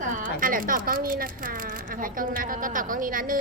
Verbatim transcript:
อ่ะเดี๋ยวต่อกล้องนี้นะคะอ่ะให้กล้องหน้าก็ต่อกล้องนี้นะหนึ่ง